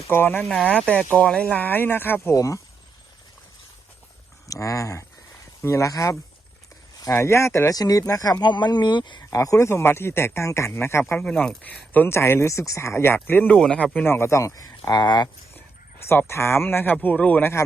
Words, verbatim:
กอนั้นนะแต่กอหลายๆนะครับผมอ่านี่แหละครับอ่าหญ้าแต่ละชนิดนะครับเพราะมันมีอ่าคุณสมบัติที่แตกต่างกันนะครับครับพี่น้องสนใจหรือศึกษาอยากเรียนดูนะครับพี่น้องก็ต้องอ่าสอบถามนะครับผู้รู้นะครับ